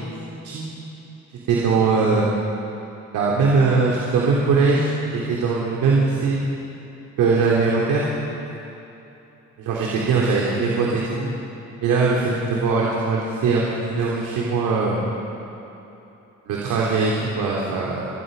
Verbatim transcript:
J'étais dans euh, la même, euh, j'étais dans le même collège, j'étais dans le même lycée que j'avais mes repères. Genre, j'étais bien, j'avais tous mes potes et tout. Et là, le fait de devoir aller dans un lycée à plus d'une heure de chez moi, euh, le trajet et tout, bah, ça,